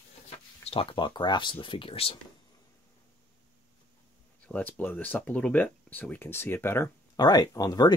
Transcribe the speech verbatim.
let's talk about graphs of the figures. So let's blow this up a little bit so we can see it better. All right, on the vertical